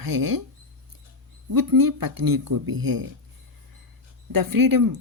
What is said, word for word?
है, उतनी पत्नी को भी है। The freedom